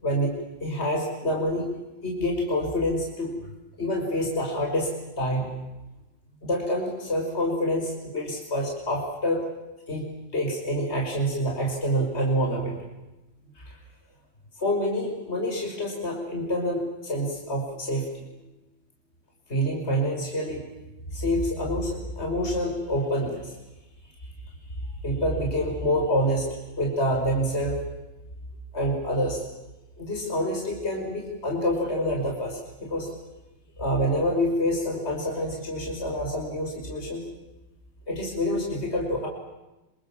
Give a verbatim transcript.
When he has the money, he get confidence to even face the hardest time. That kind of self-confidence builds first after he takes any actions in the external environment. For many, money shifts the internal sense of safety. Feeling financially safe allows emotional openness. People became more honest with uh, themselves and others. This honesty can be uncomfortable at the first because uh, whenever we face some uncertain situations or some new situations, it is very much difficult to